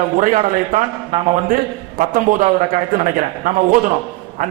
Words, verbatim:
உரையாடலை தான் நாம வந்து பத்தொன்பதாவது ரக்காயத்து நினைக்கிறேன் நம்ம ஓதுனோம்.